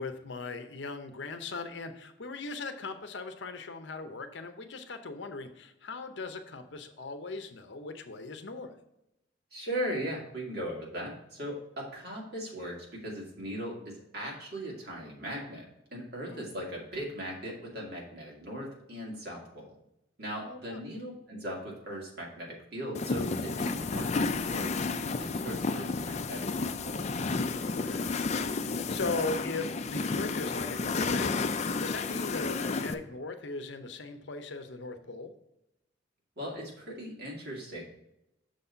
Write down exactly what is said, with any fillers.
with my young grandson, and we were using a compass. I was trying to show him how to work, and we just got to wondering, how does a compass always know which way is north? Sure, yeah, we can go over that. So, a compass works because its needle is actually a tiny magnet, and Earth is like a big magnet with a magnetic north and south pole. Now, Oh, the wow. needle ends up with Earth's magnetic field, so it can point where Earth's magnetic So if the Earth is like a magnet, does that mean the magnetic north is in the same place as the North Pole? Well, it's pretty interesting.